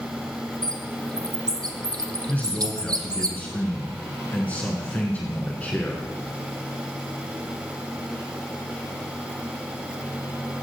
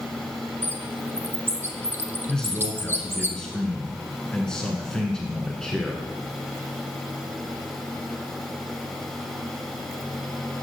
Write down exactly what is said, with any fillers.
Missus Oldcastle gave a scream and sunk fainting on a chair.